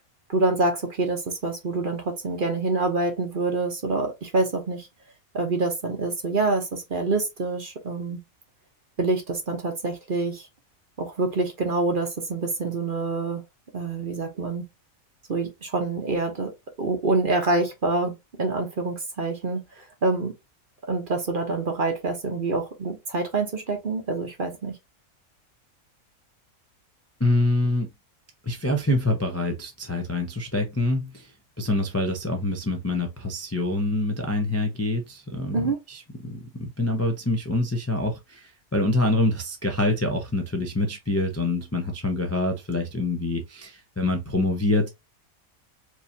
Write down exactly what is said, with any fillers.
du dann sagst: „Okay, das ist was, wo du dann trotzdem gerne hinarbeiten würdest“, oder ich weiß auch nicht, äh, wie das dann ist. So: „Ja, ist das realistisch? Ähm, will ich das dann tatsächlich auch wirklich genau, dass das 'n bisschen so 'ne, äh, wie sagt man, so j schon eher d u unerreichbar in Anführungszeichen, ähm, und dass du da dann bereit wärst, irgendwie auch, hm, Zeit reinzustecken?“ Also, ich weiß nicht. Hm, ich wäre auf jeden Fall bereit, Zeit reinzustecken, besonders weil das ja auch 'n bisschen mit meiner Passion mit einhergeht. Ähm, Mhm. ich, hm, bin aber ziemlich unsicher auch, weil unter anderem das Gehalt ja auch natürlich mitspielt und man hat schon gehört, vielleicht irgendwie, wenn man promoviert